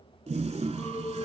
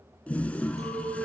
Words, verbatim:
(no speech)